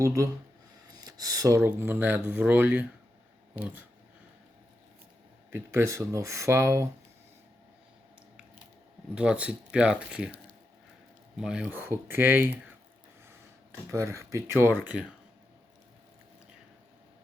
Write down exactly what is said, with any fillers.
буду. сорок монет в ролі. От. Підписано ФАО. двадцять п'ятки маю хокей. Тепер п'ятерки.